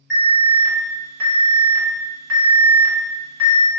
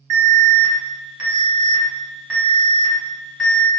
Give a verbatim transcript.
(no speech)